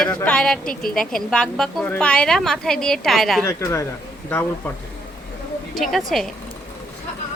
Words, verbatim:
Tiara টিকলি দেখেন, বাগবাকুম পায়রা, মাথায় দিয়ে টায়রা, একটা টায়রা ডাবল পার্ট, ঠিক আছে।